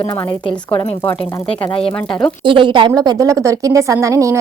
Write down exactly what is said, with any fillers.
అనేది తెలుసుకోవడం ఇంపార్టెంట్, అంతే కదా, ఏమంటారు? ఇక ఈ టైంలో పెద్దలకు దొరికిందే సందని నేను